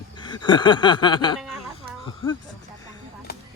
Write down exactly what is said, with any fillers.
Mendengar Mas mau.